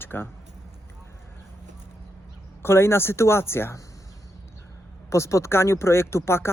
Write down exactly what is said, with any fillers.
Kolejna sytuacja. Po spotkaniu projektu Paka